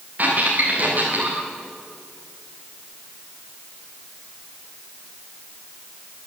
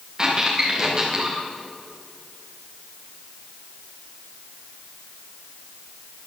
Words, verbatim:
(no speech)